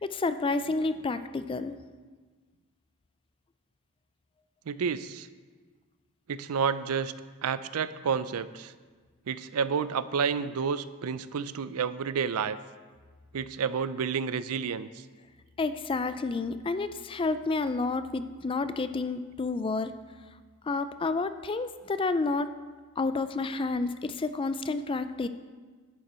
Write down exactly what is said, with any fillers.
It's surprisingly practical. It is. It's not just abstract concepts. It's about applying those principles to everyday life. It's about building resilience. Exactly, and it's helped me a lot with not getting too worked up about things that are not out of my hands. It's a constant practice.